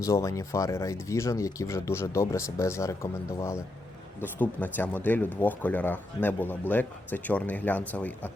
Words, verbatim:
Зовані фари Ride Vision, які вже дуже добре себе зарекомендували. Доступна ця модель у двох кольорах. Nebula Black – це чорний глянцевий, а